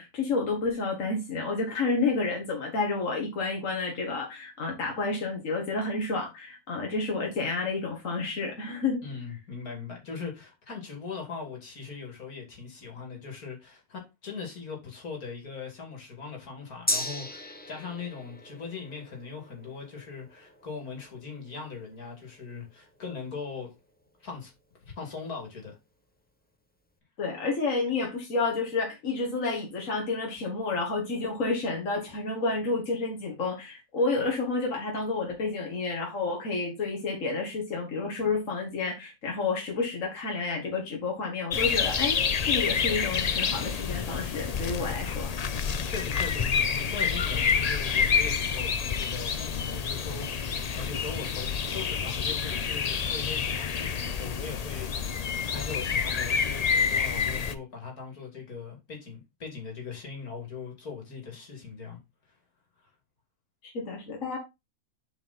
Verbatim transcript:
这些我都不需要担心，我就看着那个人怎么带着我一关一关的这个呃打怪升级，我觉得很爽，呃，这是我减压的一种方式。嗯，明白明白。就是看直播的话，我其实有时候也挺喜欢的，就是它真的是一个不错的一个消磨时光的方法。然后加上那种直播间里面可能有很多就是跟我们处境一样的人呀，就是更能够放放松吧，我觉得。对，而且你也不需要就是一直坐在椅子上盯着屏幕，然后聚精会神的全神贯注、精神紧绷。我有的时候就把它当做我的背景音，然后我可以做一些别的事情，比如说收拾房间，然后我时不时的看两眼这个直播画面，我都觉得哎，这个也是一种挺好的休闲方式，对于我来说。确实确实，你说的挺好的，就是我我也挺受这个就说，而且说我从收拾房间或者是做一些其他事情的时候，我也会开着我喜欢的一些直播，然后就把它当做这个背景背景的这个声音，然后我就做我自己的事情这样。是的，是的，大家